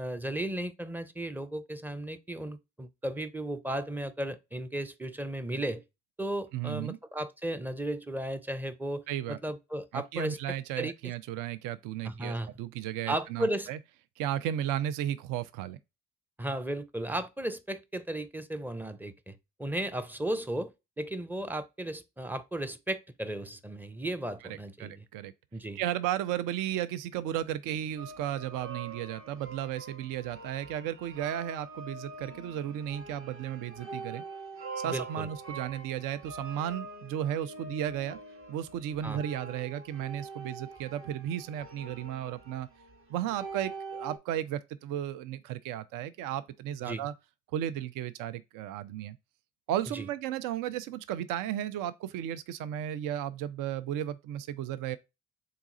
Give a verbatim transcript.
अ, ज़लील नहीं करना चाहिए लोगों के सामने कि उन कभी भी वो बाद में अगर इन केस फ्यूचर में मिले, तो हुँ, अ, हुँ। मतलब आपसे नज़रें चुराएँ, चाहे वो सही बात। मतलब आपको आँखियाँ रिस्पेक्ट मिलाएँ चाहे तरीके अँखियाँ से चुराएँ, क्या तूने किया हाँ, जादू की जगह ऐसा आपको नाम रिस है कि आँखें मिलाने से ही खौफ खा लें। हाँ, बिल्कुल, आपको रिस्पेक्ट के तरीके से वो ना देखें। उन्हें अफ़सोस हो, लेकिन वो आपके रिस आपको रिस्पेक्ट करें उस समय, ये बात होना करेक्ट, करेक्ट, चाहिए। करेक्ट। कि जी। हर बार वर्बली या किसी का बुरा करके ही उसका जवाब नहीं दिया जाता, बदला वैसे भी लिया जाता है कि अगर कोई गया है आपको बेइज़्ज़त करके तो ज़रूरी नहीं कि आप बदले में बेइज़्ज़ती करें। ससम्मान बिल्कुल। उसको जाने दिया जाए, तो सम्मान जो है उसको दिया गया, वो उसको जीवन हाँ। भर याद रहेगा कि मैंने इसको बेइज़्ज़त किया था, फिर भी इसने अपनी गरिमा और अपना वहाँ आपका एक आपका एक व्यक्तित्व निखर के आता है कि आप इतने जी। ज़्यादा खुले दिल के वैचारिक आदमी हैं। ऑल्सो जी। मैं कहना चाहूँगा जैसे कुछ कविताएँ हैं जो आपको फेलियर्स के समय या आप जब बुरे वक़्त में से गुज़र रहे